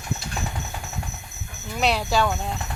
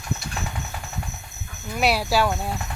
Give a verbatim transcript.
แม่เจ้าเนี่ย